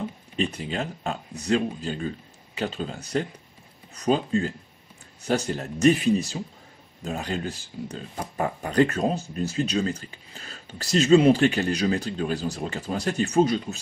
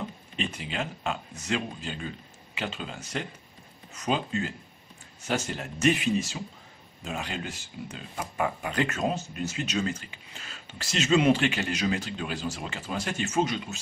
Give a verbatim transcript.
est égal à zéro virgule quatre-vingt-sept fois U N. Ça, c'est la définition de la de, par, par, par récurrence d'une suite géométrique. Donc, si je veux montrer qu'elle est géométrique de raison zéro virgule quatre-vingt-sept, il faut que je trouve